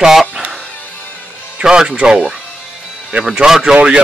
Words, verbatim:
top charge controller. Different charge controller, you